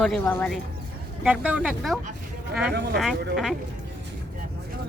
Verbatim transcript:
ওরে বাবা রে, ডাক দাও ডাক দাও, আয় আয় আয়।